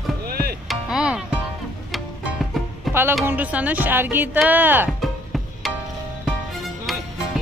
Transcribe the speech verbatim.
Hmm. Pala gundu sana syargi ta.